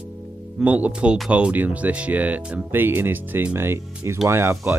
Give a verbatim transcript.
multiple podiums this year and beating his teammate is why I've got